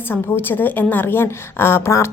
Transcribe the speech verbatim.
സംഭവിച്ചത് എന്നറിയാൻ പ്രാർത്ഥന